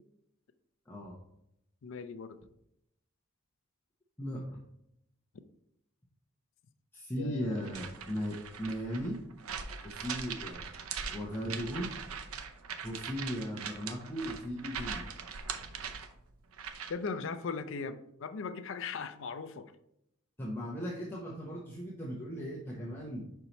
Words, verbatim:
اه. مالي برضه. لا. في آه، مي- ميامي، وفي آه، وغادرو، وفي آه، برناكو، وفي إيدو. يا ابني انا مش عارف اقول لك ايه، يا ابني بجيب حاجه معروفه. طب بعمل لك ايه؟ طب ما انت برضه شوف، انت بتقول لي ايه انت كمان؟